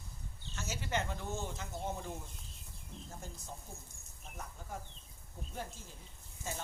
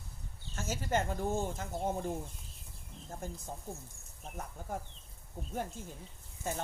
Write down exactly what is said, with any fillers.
ทาง เอส พี แปด มาดูทางของอมาดูจะเป็นสองกลุ่มหลักๆแล้วก็กลุ่มเพื่อนที่เห็น